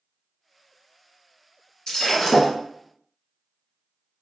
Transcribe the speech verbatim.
(no speech)